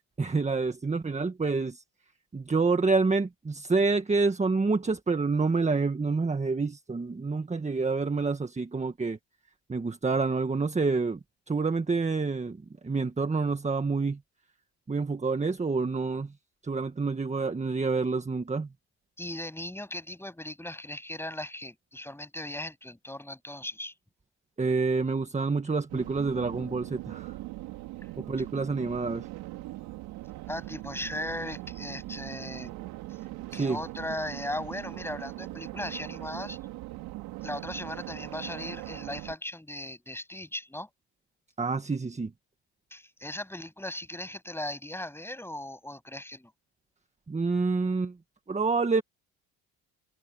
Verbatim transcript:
La de Destino Final, pues yo realmente sé que son muchas, pero no me la he, no me las he visto. Nunca llegué a vérmelas así como que me gustaran o algo, no sé. Seguramente mi entorno no estaba muy, muy enfocado en eso o no, seguramente no llegó a, no llegué a verlas nunca. Y de niño, ¿qué tipo de películas crees que eran las que usualmente veías en tu entorno entonces? Eh, me gustaban mucho las películas de Dragon Ball Z o películas animadas. Ah, tipo Shrek, este, ¿qué Sí, otra? Eh, ah, bueno, mira, hablando de películas así animadas, la otra semana también va a salir el live action de, de Stitch, ¿no? ah, sí, sí, sí. ¿Esa película sí crees que te la irías a ver o, o crees que no? Mm, probablemente